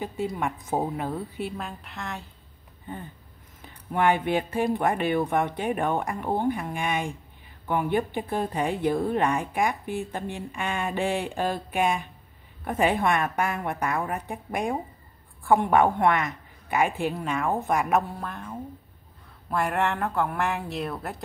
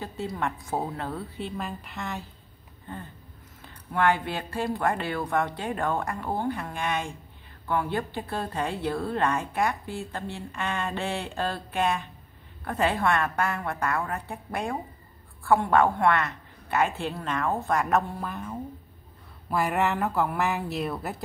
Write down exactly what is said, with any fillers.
cho tim mạch phụ nữ khi mang thai. Ha. Ngoài việc thêm quả điều vào chế độ ăn uống hàng ngày, còn giúp cho cơ thể giữ lại các vitamin A, D, E, K, có thể hòa tan và tạo ra chất béo, không bão hòa, cải thiện não và đông máu. Ngoài ra nó còn mang nhiều cái